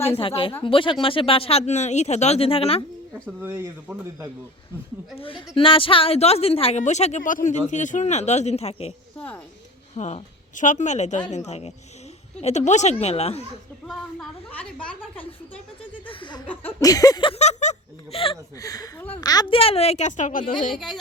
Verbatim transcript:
দিন থাকে বৈশাখ মাসে বা সাত ই থাকে দশ দিন থাকে না না দশ দিন থাকে বৈশাখের প্রথম দিন থেকে শুরু না দশ দিন থাকে হ্যাঁ সব মেলায় দশ দিন থাকে এই তো বৈশাখ মেলা আপ দিয়ে এই কাজটা করতেছে